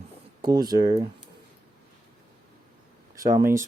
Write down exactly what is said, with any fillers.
cruiser, kasama yung